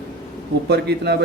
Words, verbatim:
ऊपर कितना